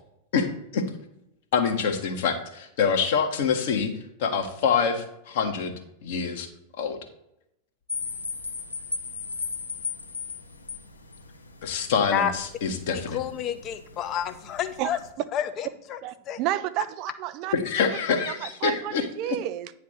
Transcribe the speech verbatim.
Uninteresting fact. There are sharks in the sea that are five hundred years old. The silence now, is deafening. Call me a geek, but I find that so interesting. No, but that's what I'm like, no, I'm like five hundred years.